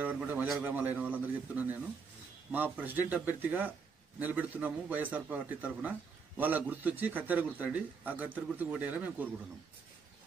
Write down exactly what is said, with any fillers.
అనుకుంటే మజార్ గ్రామాలు అయిన వాళ్ళందరూ చెప్తున్నాను నేను మా ప్రెసిడెంట్ అభ్యర్థిగా నిలబెడుతున్నాము వైఎస్ఆర్ పార్టీ తరఫున వాళ్ళ గుర్తొచ్చి కత్తెర గుర్తండి ఆ కత్తెర గుర్తుకు ఓటేయాలని మేము కోరుకుంటున్నాం.